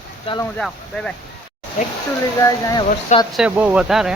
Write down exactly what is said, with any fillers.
ચાલો હું જાઉં, બાય બાય. એકચ્યુઅલી ગાઈઝ અહીંયા વરસાદ છે બહુ વધારે.